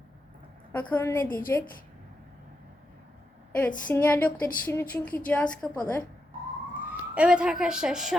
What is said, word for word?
Bakalım ne diyecek. Evet, sinyal yok dedi şimdi çünkü cihaz kapalı. Evet arkadaşlar, şu